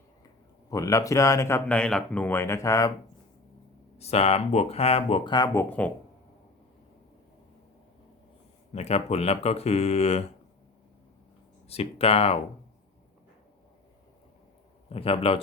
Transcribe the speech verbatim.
ผลลัพธ์ที่ได้นะครับในหลักหน่วยนะครับสามบวกห้าบวกห้าบวกหกนะครับผลลัพธ์ก็คือสิบเก้านะครับเรา